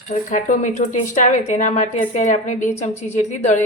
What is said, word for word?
હવે ખાટો મીઠો ટેસ્ટ આવે તેના માટે અત્યારે આપણે બે ચમચી જેટલી દળેલી